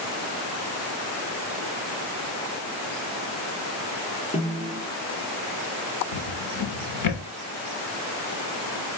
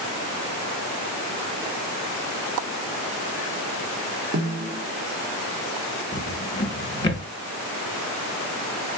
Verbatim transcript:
(no speech)